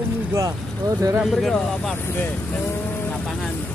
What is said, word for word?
Munggah. Oh, daerah mriko. Lapangan.